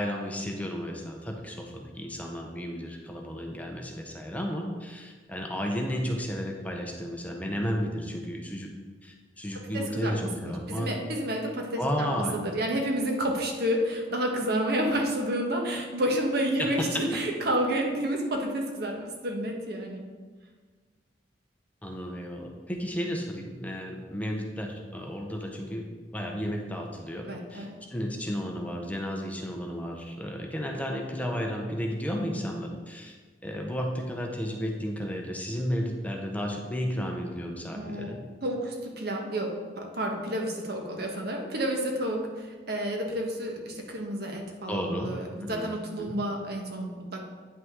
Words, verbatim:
Bayramda hissediyorum o esnada. Tabii ki sofradaki insanlar mühimdir, kalabalığın gelmesi vs. ama yani ailenin en çok severek paylaştığı mesela menemen midir çünkü sucuk sucuklu Patates yumurtayı da çok kızartmasıdır. severim Bizim ama ev bizim evde patates Vay! kızartmasıdır. Yani hepimizin kapıştığı, daha kızarmaya başladığında başında yemek için kavga ettiğimiz patates kızartmasıdır net yani. Anladım, eyvallah. Peki şeyi de sorayım, eee, mevlütler, aaa, orada da çünkü bayağı bir yemek dağıtılıyor. Evet, evet. Sünnet için olanı var, cenaze için olanı var. Eee, genelde, hani, pilav, ayran, pide gidiyor ama insanların. Eee, bu vakte kadar tecrübe ettiğin kadarıyla sizin mevlütlerde daha çok ne ikram ediliyor misafirlere? Eee, tavuk üstü pilav, yok pa pardon pilav üstü tavuk oluyor sanırım. Pilav üstü tavuk, eee, ya da pilav üstü, işte, kırmızı et falan Doğru. oluyor. Hı Zaten hı. o tulumba en son